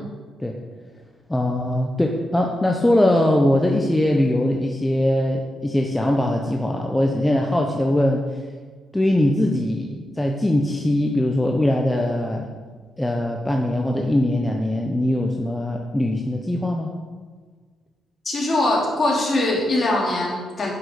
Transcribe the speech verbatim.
对，啊、对啊，那说了我的一些旅游的一些一些想法和计划，我现在好奇的问，对于你自己在近期，比如说未来的呃半年或者一年两年，你有什么旅行的计划吗？其实我过去一两年感